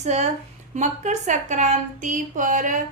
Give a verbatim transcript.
मकर संक्रांति पर